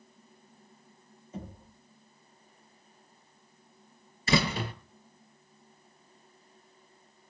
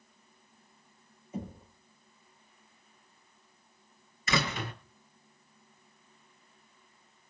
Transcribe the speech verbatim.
(no speech)